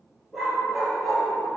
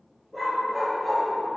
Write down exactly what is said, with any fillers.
(no speech)